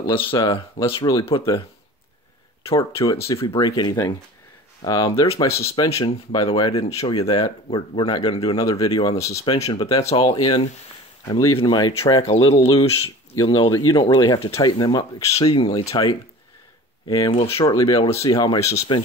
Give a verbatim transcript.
Let's uh, let's really put the torque to it and see if we break anything. Um, there's my suspension, by the way. I didn't show you that. We're, we're not going to do another video on the suspension, but that's all in. I'm leaving my track a little loose. You'll know that you don't really have to tighten them up exceedingly tight. And we'll shortly be able to see how my suspension